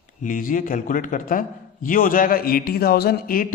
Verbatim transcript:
लीजिए कैलकुलेट करता है, ये हो जाएगा एटी थाउजेंड एटी